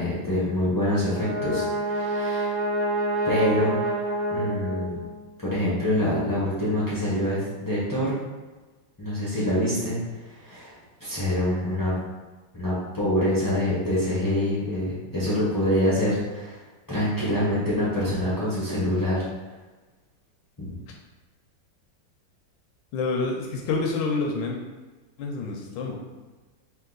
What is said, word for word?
de muy buenos efectos, pero mm, por ejemplo la, la última que salió de, de Thor, no sé si la viste, pues era una, una pobreza de, de C G I, eh, eso lo podría hacer tranquilamente una persona con su celular. La verdad es que creo que solo vi los memes donde se estaba